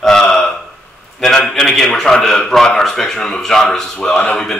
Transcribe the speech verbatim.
Uh, and, and again, we're trying to broaden our spectrum of genres as well. I know we've been